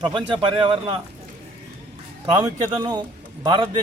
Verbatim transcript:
ప్రపంచ పర్యావరణ ప్రాముఖ్యతను భారతదేశ